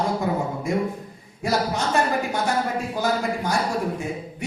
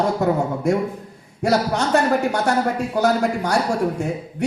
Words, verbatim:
పర్వతపురం ఒక దేవుడు ఇలా ప్రాంతాన్ని బట్టి మతాన్ని బట్టి కులాన్ని బట్టి మారిపోతుంటే